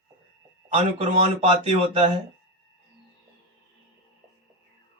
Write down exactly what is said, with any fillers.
अनुक्रमानुपाती होता है।